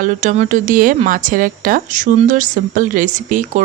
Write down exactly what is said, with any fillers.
আলু টমেটো দিয়ে মাছের একটা সুন্দর সিম্পল রেসিপি